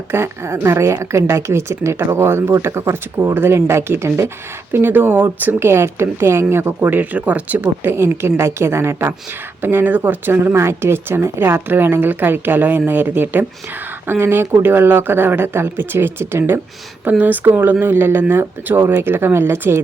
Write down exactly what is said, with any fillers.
ഒക്കെ നിറയെ ഒക്കെ ഉണ്ടാക്കി വെച്ചിട്ടുണ്ട് കേട്ടോ. അപ്പോൾ ഗോതമ്പ് പുട്ടൊക്കെ കുറച്ച് കൂടുതൽ ഉണ്ടാക്കിയിട്ടുണ്ട്. പിന്നെ ഇത് ഓട്സും ക്യാരറ്റും തേങ്ങയൊക്കെ കൂടിയിട്ട് കുറച്ച് പുട്ട് എനിക്ക് ഉണ്ടാക്കിയതാണ് കേട്ടോ. അപ്പോൾ ഞാനത് കുറച്ചും കൂടി മാറ്റി വെച്ചാണ് രാത്രി വേണമെങ്കിൽ കഴിക്കാമല്ലോ എന്ന് കരുതിയിട്ട്. അങ്ങനെ കുടിവെള്ളമൊക്കെ അത് അവിടെ തിളപ്പിച്ച് വെച്ചിട്ടുണ്ട്. അപ്പോൾ ഒന്ന് സ്കൂളൊന്നും ഇല്ലല്ലോ, ഒന്ന് ചോറ് വയ്ക്കലൊക്കെ മെല്ലെ ചെയ്ത്